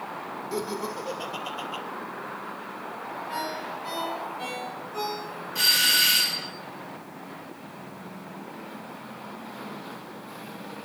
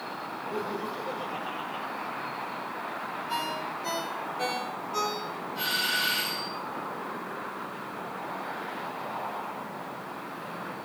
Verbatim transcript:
(no speech)